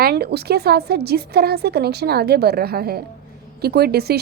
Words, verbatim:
and उसके साथ साथ जिस तरह से कनेक्शन आगे बढ़ रहा है कि कोई डिसीजन